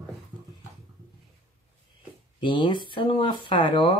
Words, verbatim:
Pensa numa farofa